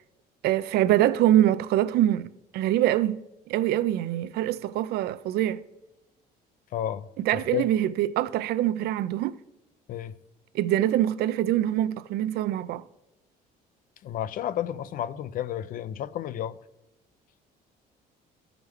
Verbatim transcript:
آه، في عباداتهم ومعتقداتهم غريبة قوي قوي قوي، يعني فرق الثقافة فظيع. اه، انت عارف ايه اللي هتلاقي. بيه... اكتر حاجة مبهرة عندهم؟ ايه؟ الديانات المختلفة دي، وان هم متأقلمين سوا مع بعض. مع عشان عددهم اصلا، عددهم كام ده؟ مش عارف كام مليار.